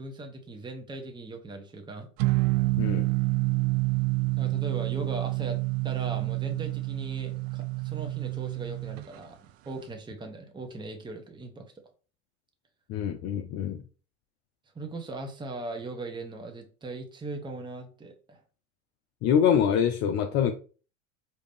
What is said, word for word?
分散的に全体的に良くなる習慣。うん。だから例えばヨガ朝やったらもう全体的にかその日の調子が良くなるから大きな習慣だよね。大きな影響力、インパクト。うんうんうん。それこそ朝ヨガ入れるのは絶対強いかもなって。ヨガもあれでしょ。まあ多分